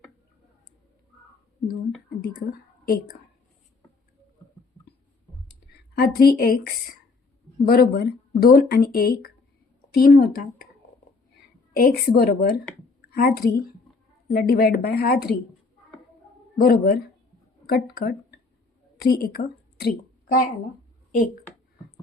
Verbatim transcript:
दोन अधिक एक हा थ्री एक्स बरोबर दोन आणि एक तीन होतात. एक्स बरोबर हा थ्री ला डिवाइड बाय हा थ्री बरोबर कट कट थ्री एक थ्री काय आला एक.